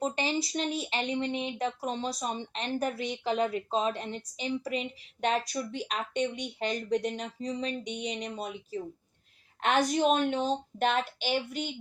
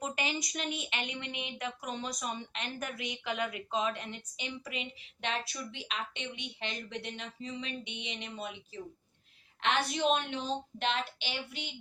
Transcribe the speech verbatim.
potentially eliminate the chromosome and the ray color record and its imprint that should be actively held within a human D N A molecule. As you all know that every